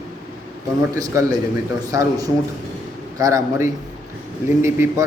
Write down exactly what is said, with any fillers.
તો નોટિસ કરી લેજો મિત્રો. સારું સૂંઠ, કાળા મરી, લીંડી પીપર